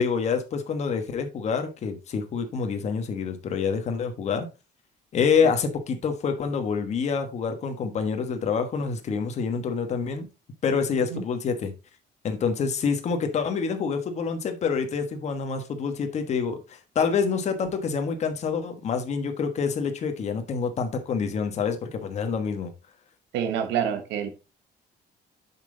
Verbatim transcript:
digo, ya después cuando dejé de jugar, que sí jugué como diez años seguidos, pero ya dejando de jugar, eh, hace poquito fue cuando volví a jugar con compañeros del trabajo, nos escribimos ahí en un torneo también, pero ese ya es fútbol siete. Entonces sí, es como que toda mi vida jugué fútbol once, pero ahorita ya estoy jugando más fútbol siete y te digo, tal vez no sea tanto que sea muy cansado, más bien yo creo que es el hecho de que ya no tengo tanta condición, ¿sabes? Porque pues no es lo mismo. Sí, no, claro, es que